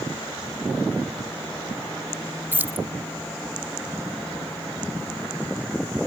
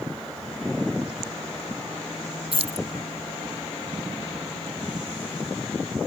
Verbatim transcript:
(no speech)